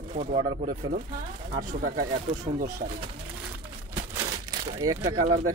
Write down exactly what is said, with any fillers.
ফট অর্ডার করে ফেলুন। আটশো টাকা এত সুন্দর শাড়ি। একটা কালার